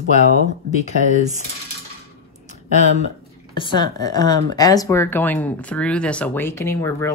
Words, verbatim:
well, because um, so, um, as we're going through this awakening, we're really